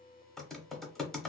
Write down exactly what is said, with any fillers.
(no speech)